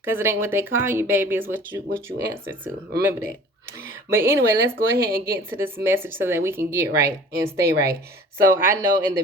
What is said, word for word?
Because it ain't what they call you, baby. It's what you, what you answer to. Remember that. But anyway, let's go ahead and get to this message so that we can get right and stay right. So I know in the